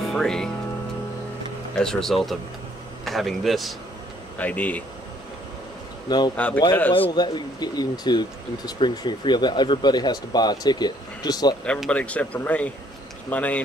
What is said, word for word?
free as a result of having this I D. No, uh, why, why will that get into into Spring Stream Free? Everybody has to buy a ticket, just like everybody except for me. My name.